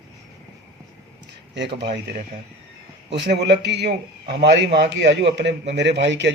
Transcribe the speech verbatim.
एक भाई दे रखा है। उसने बोला कि यो हमारी माँ की आयु अपने मेरे भाई की